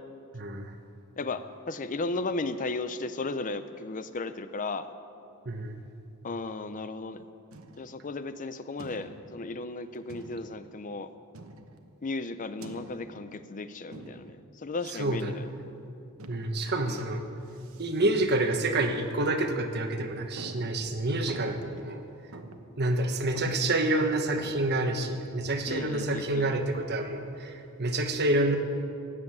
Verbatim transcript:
うん。やっぱ確かにいろんな場面に対応してそれぞれやっぱ曲が作られてるから、うん。うん、なるほどね。じゃあそこで別にそこまでそのいろんな曲に手出さなくても、ミュージカルの中で完結できちゃうみたいなね。それ確かに便利だよね。うん、しかもそのミュージカルが世界にいっこだけとかってわけでもなくしないし、ミュージカルってなんだろう、めちゃくちゃいろんな作品があるし、めちゃくちゃいろんな作品があるってことはもうめちゃくちゃいろんな